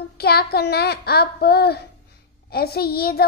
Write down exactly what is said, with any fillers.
क्या करना है, आप ऐसे ये